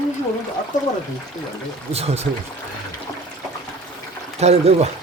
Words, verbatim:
오는데 앞다고 말하지. 무서워서. 자네 넣어봐.